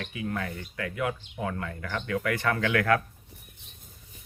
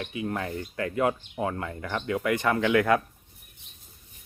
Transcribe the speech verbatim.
กิ่งใหม่แตกยอดอ่อนใหม่นะครับเดี๋ยวไปชมกันเลยครับ